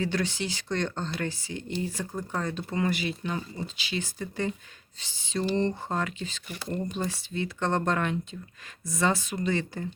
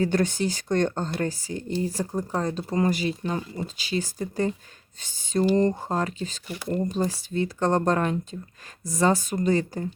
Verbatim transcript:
від російської агресії. І закликаю, допоможіть нам очистити всю Харківську область від колаборантів, засудити